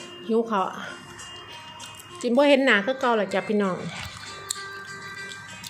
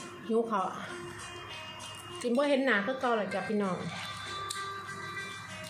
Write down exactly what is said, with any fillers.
หิวเขาจิมบ่เห็นหนาก็เก่าแหละจ้ะพี่น้อง